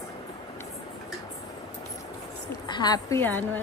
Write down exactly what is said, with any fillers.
Happy anniversary.